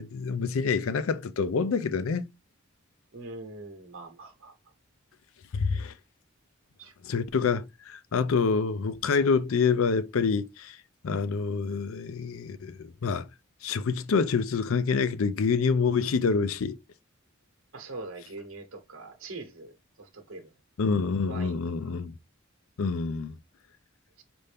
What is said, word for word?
お店には行かなかったと思うんだけどね。うーん、まあまあまあまあ。それとか、あと、北海道って言えば、やっぱり、あの、まあ、食事とは直接関係ないけど、牛乳も美味しいだろうし、あ、そうだ、牛乳とか、チーズ、ソフトクリーム、うんうんうワイン。んうんうん。うん。